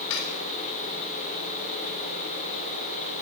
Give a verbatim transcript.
(no speech)